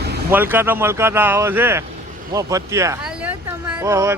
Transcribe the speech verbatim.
મલકાતા મલકાતા આવે છે વો ભત્યા.